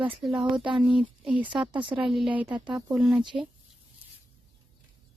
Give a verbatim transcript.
बसलेलो आहोत आणि हे सात तास राहिलेले आहेत आता पोलनाचे.